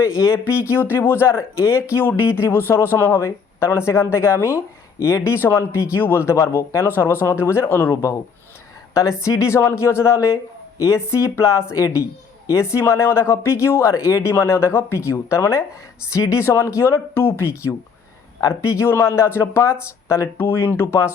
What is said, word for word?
A P Q ত্রিভুজ আর এ Q D ত্রিভুজ সর্বসম হবে, তার মানে সেখান থেকে আমি এ ডি সমান পি কিউ বলতে পারবো, কেন সর্বসম ত্রিভুজের অনুরূপ বাহু। তাহলে সি ডি সমান কী হচ্ছে তাহলে A C plus A D, A C মানেও দেখো P Q R A D মানেও দেখো পি কিউ, তার মানে সি ডি সমান কী হলো টু পি কিউ, আর পি কিউর মান দেওয়া ছিল পাঁচ, তাহলে টু ইন্টু পাঁচ